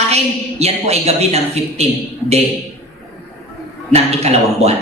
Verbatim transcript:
Yan po ay gabi ng fifteenth day ng ikalawang buwan.